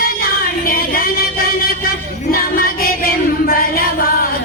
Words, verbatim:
ನಾಣ್ಯ ಧನ ಕನಕ ನಮಗೆ ಬೆಂಬಲವಾದ